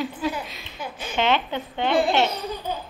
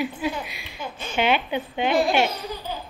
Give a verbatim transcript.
है तो सर है।